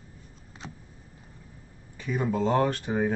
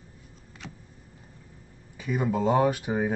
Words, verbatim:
Keelan Balazs today